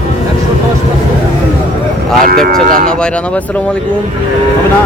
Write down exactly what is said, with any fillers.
আর দেখছে রান্না ভাই। রান্না ভাই আসসালামু আলাইকুম।